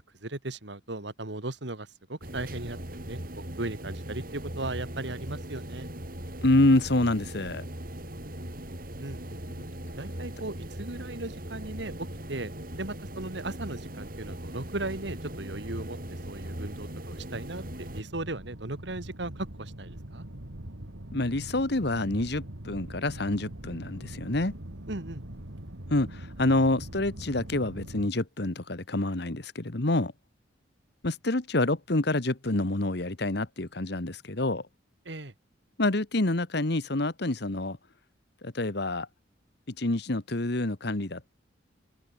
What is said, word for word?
崩れてしまうと、また戻すのがすごく大変になったりね、億劫に感じたりっていうことはやっぱりありますよね。うーん、そうなんです。うんうん。だいたいこう、いつぐらいの時間にね、起きて、で、またそのね、朝の時間っていうのはどのくらいね、ちょっと余裕を持ってそういう運動とかをしたいなって、理想ではね、どのくらいの時間を確保したいですか？まあ、理想ではにじゅっぷんからさんじゅっぷんなんですよね。うんうん。うん。あの、ストレッチだけは別にじゅっぷんとかで構わないんですけれども、まあ、ストレッチはろっぷんからじゅっぷんのものをやりたいなっていう感じなんですけど、ええ。まあ、ルーティンの中にその後にその、例えばいちにちのトゥードゥの管理だ